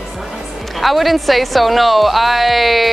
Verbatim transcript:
I wouldn't say so, no. I